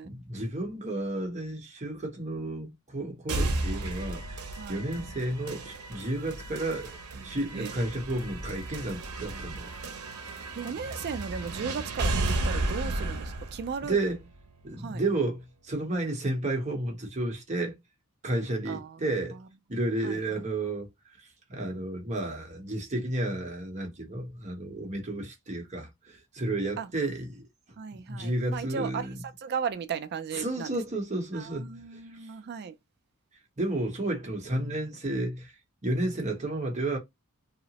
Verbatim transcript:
自分がね、就活のこ頃っていうのは、はい。よねん生のじゅうがつからし会え、社訪問解禁だだったの。よねん生のでもじゅうがつから始めたらどうするんですか？決まる。で、はい。でも、その前に先輩訪問と称して、会社に行っあて、あ、いろはい。いろ、あの、あの、まあ、実質的には、なんていうの、あの、お目通しっていうか、それをやっあ、て、はいはい。10まあ一応挨月、拶代わりみたいな感じそうなんですね。そうそうそうそうそう。ああ、はい。でも、そうは言ってもさんねん生、よねん生の頭までは、